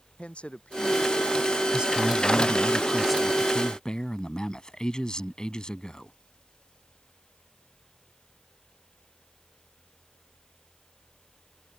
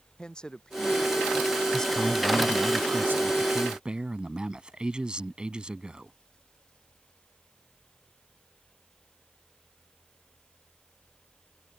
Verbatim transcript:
Hence it appears. That's kind of one of the other cliffs with the cave bear and the mammoth ages and ages ago.